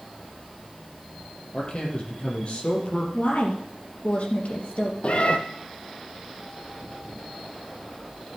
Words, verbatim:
Our camp is becoming so per- Why? Wo ich mit jetzt?